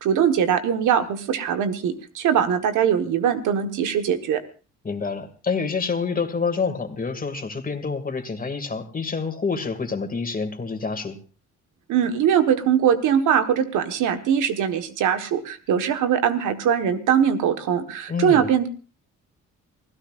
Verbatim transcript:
主动解答用药和复查问题，确保呢大家有疑问都能及时解决。明白了。但有些时候遇到突发状况，比如说手术变动或者检查异常，医生和护士会怎么第一时间通知家属？嗯，医院会通过电话或者短信啊，第一时间联系家属，有时还会安排专人当面沟通。重要嗯，变